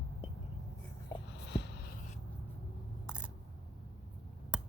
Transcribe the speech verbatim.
(no speech)